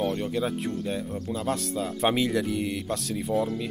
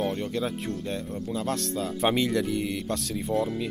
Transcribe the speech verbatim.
che racchiude una vasta famiglia di passeriformi